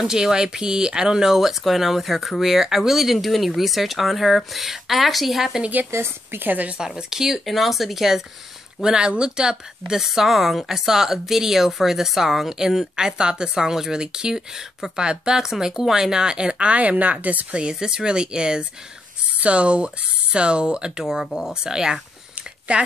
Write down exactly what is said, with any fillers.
J Y P. I don't know what's going on with her career. I really didn't do any research on her. I actually happened to get this because I just thought it was cute, and also because when I looked up the song, I saw a video for the song, and I thought the song was really cute for five bucks. I'm like, why not? And I am not displeased. This really is so, so adorable. So yeah,